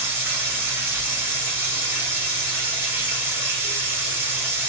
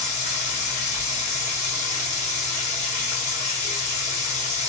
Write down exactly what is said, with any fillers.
(no speech)